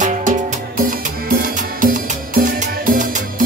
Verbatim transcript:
(no speech)